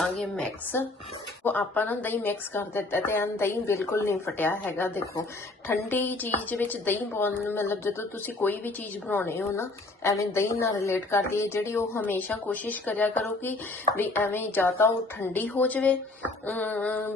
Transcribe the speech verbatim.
ਆਗੇ ਮਿਕਸ ਉਹ ਆਪਾਂ ਨਾ ਦਹੀਂ ਮਿਕਸ ਕਰ ਦਿੱਤਾ ਤੇ ਐਨ ਦਹੀਂ ਬਿਲਕੁਲ ਨਹੀਂ ਫਟਿਆ ਹੈਗਾ। ਦੇਖੋ ਠੰਡੀ ਚੀਜ਼ ਵਿੱਚ ਦਹੀਂ ਪਾਉਣ ਮਤਲਬ ਜਦੋਂ ਤੁਸੀਂ ਕੋਈ ਵੀ ਚੀਜ਼ ਬਣਾਉਣੇ ਹੋ ਨਾ ਐਵੇਂ ਦਹੀਂ ਨਾਲ ਰਿਲੇਟ ਕਰਦੀ ਹੈ ਜਿਹੜੀ ਉਹ ਹਮੇਸ਼ਾ ਕੋਸ਼ਿਸ਼ ਕਰਿਆ ਕਰੋ ਕਿ ਵੀ ਐਵੇਂ ਜਾਂ ਤਾਂ ਉਹ ਠੰਡੀ ਹੋ ਜਾਵੇ